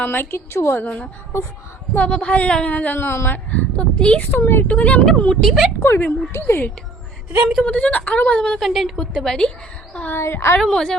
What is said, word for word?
আমায় কিচ্ছু বলো না। উফ বাবা ভালো লাগে না জানো আমার, তো প্লিজ তোমরা একটুখানি আমাকে মোটিভেট করবে, মোটিভেট, যাতে আমি তোমাদের জন্য আরও ভালো ভালো কন্টেন্ট করতে পারি আর আরও মজা